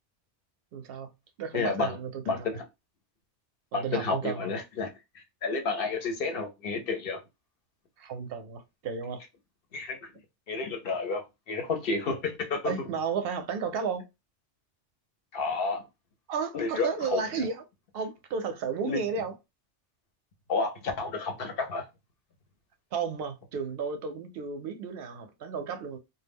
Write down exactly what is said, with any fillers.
Làm sao? Nó không Hay là bằng bằng bằng tôi tự bằng học. tinh học? Bằng Bằng tinh tinh học học không nhưng cần. mà là là là lấy bằng ai eo xi xét đâu, nghe nó kỳ vậy? Không cần đâu, kỳ không anh? Nghe nó ngược đời phải hông? Nghe nó khó chịu. Ê, mà ông có phải học toán cao cấp hông? Có. Ơ, Đi cao cấp là là cái gì hông? Ông, tôi thật sự muốn nghe đấy ông. Ủa, chắc ông được học toán cao cấp hả? Không mà, trường tôi tôi cũng chưa biết đứa nào học toán cao cấp luôn.